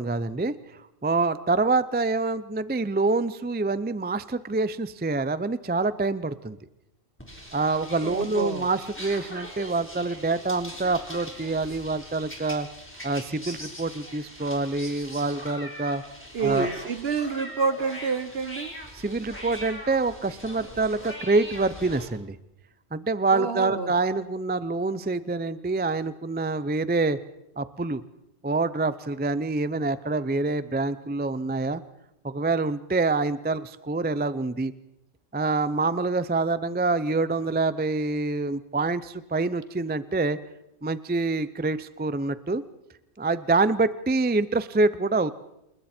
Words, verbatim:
కాదండి. ఆహ్, తర్వాత ఏమవుతుందంటే ఈ లోన్స్ ఇవన్నీ మాస్టర్ క్రియేషన్స్ చేయాలి. అవన్నీ చాలా టైం పడుతుంది. ఆహ్, ఒక లోను ఓహో! మాస్టర్ క్రియేషన్ అంటే వాళ్ళ తాలూకా డేటా అంతా అప్‌లోడ్ చేయాలి. వాళ్ళ తాలూకా ఆహ్, సిబిల్ రిపోర్ట్‌లు తీసుకోవాలి. వాళ్ళ తాలూకా ఈ ఆహ్, సిబిల్ రిపోర్ట్ అంటే ఏంటండి? సిబిల్ రిపోర్ట్ అంటే ఒక కస్టమర్ తాలూకా క్రెడిట్ వర్తీనెస్ అండి. అంటే వాళ్ళ ఓహో! తాలూకా ఆయనకున్న లోన్స్ అయితేనేంటి, ఆయనకున్న వేరే అప్పులు, ఓవర్ డ్రాఫ్ట్స్‌లు గానీ, ఏమైనా ఎక్కడ వేరే బ్యాంకుల్లో ఉన్నాయా? ఒకవేళ ఉంటే ఆయన తాలూకా స్కోర్ ఎలాగుంది? ఆహ్, మామూలుగా సాధారణంగా ఏడు వందల యాభై పాయింట్స్ పైనొచ్చిందంటే మంచి క్రెడిట్ స్కోర్ ఉన్నట్టు. ఆహ్, దాన్ని బట్టి ఇంట్రెస్ట్ రేట్ కూడా అవుతుంది.